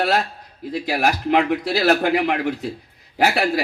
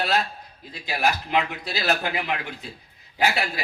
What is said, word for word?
ಇದಕ್ಕೆ ಲಾಸ್ಟ್ ಮಾಡಿಬಿಡ್ತೀರಿ, ಇಲ್ಲ ಕೊನೆ ಮಾಡಿಬಿಡ್ತೀರಿ. ಯಾಕಂದರೆ